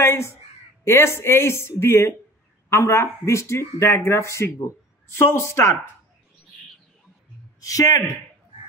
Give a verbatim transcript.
S H দিয়ে আমরা বিশটি ডায়াগ্রাফ শিখব। So start. শেড